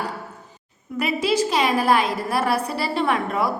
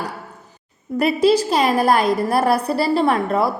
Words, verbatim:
British കേണലായിരുന്ന resident Munro